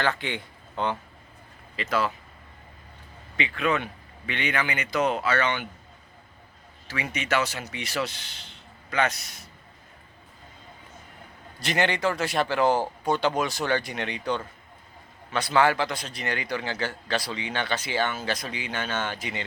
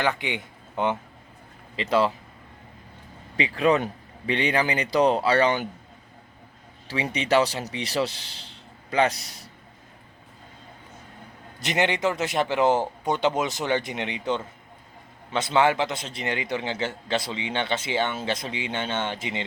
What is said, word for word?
Malaki. Oh. Ito. Picron. Bili namin ito around twenty thousand pesos plus. Generator to siya pero portable solar generator. Mas mahal pa to sa generator nga gasolina kasi ang gasolina na generator